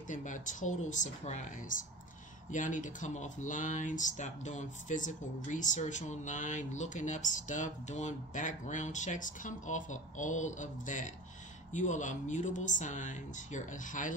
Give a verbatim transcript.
them by total surprise. Y'all need to come offline, stop doing physical research online, looking up stuff, doing background checks. Come off of all of that. You all are mutable signs. You're a highly